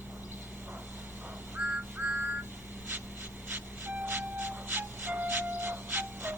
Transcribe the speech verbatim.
(no speech)